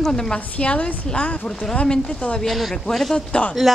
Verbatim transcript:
Con demasiado Slack. Afortunadamente todavía lo recuerdo todo. La